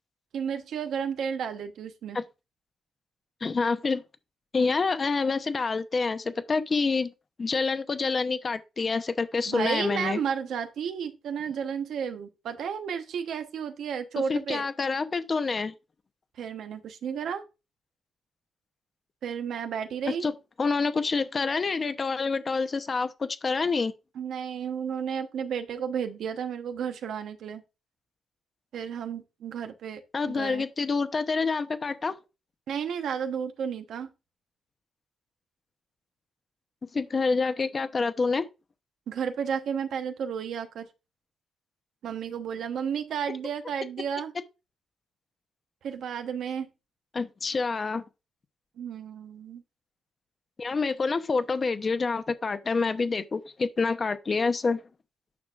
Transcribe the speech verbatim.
कि मिर्ची और गरम तेल डाल देती हूँ इसमें। हाँ फिर यार अ, वैसे डालते हैं ऐसे, पता है कि जलन को जलन ही काटती है, ऐसे करके सुना है भाई मैं मैंने। मर जाती इतना जलन से। पता है मिर्ची कैसी होती है तो चोट फिर पे। क्या करा फिर तूने? फिर मैंने कुछ नहीं करा। फिर मैं बैठी रही। तो उन्होंने कुछ करा नहीं, डिटॉल विटॉल से साफ कुछ करा नहीं? नहीं, उन्होंने अपने बेटे को भेज दिया था मेरे को घर छुड़ाने के लिए। फिर हम घर पे अब घर गए। कितनी दूर था तेरे जहाँ पे काटा? नहीं नहीं, ज्यादा दूर तो नहीं था। फिर घर जाके क्या करा तूने? घर पे जाके मैं पहले तो रोई आकर। मम्मी को बोला मम्मी काट दिया काट दिया। फिर बाद में। अच्छा। हम्म। यार मेरे को ना फोटो भेजियो जहाँ पे काटा है, मैं भी देखूँ कि कितना काट लिया ऐसे।